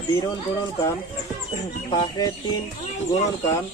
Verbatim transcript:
বিরল গুণনকাম, ফাখরেদ্দিন গুণনকাম,